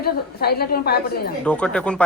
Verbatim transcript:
डोकं टेकून